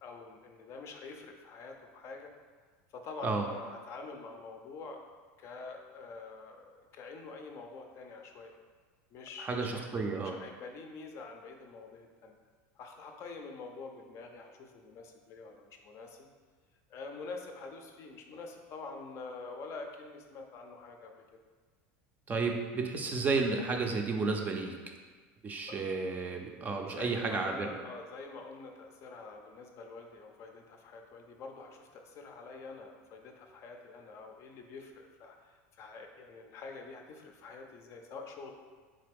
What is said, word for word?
أو إن ده مش هيفرق في حياته بحاجة، فطبعًا آه. أنا هاتعامل مع الموضوع ك آآ كإنه أي موضوع تاني عشوائي، مش حاجة مش شخصية مش آه. هيبقى ليه ميزة عن بقية المواضيع التانية. هاخ هاقيّم الموضوع بدماغي، هاشوفه مناسب ليّا والّا مش مناسب، آآ مناسب هادوس فيه، مش مناسب طبعًا ولا أكنّي سمعت عنّه حاجة قبل كده. طيب بتحس إزاي إن حاجة زي دي مناسبة ليك؟ مش طيب آه، مش أي حاجة عابرة. آه، آه، زي ما قُلنا تأثيرها بالنسبة لوالدي أو فايدتها في حياة والدي، برضه هاشوف تأثيرها عليّا أنا، فايدتها في حياتي أنا، أو إيه اللي بيفرق في ح في ح يعني الحاجة دي هتفرق في حياتي إزاي، سواء شغل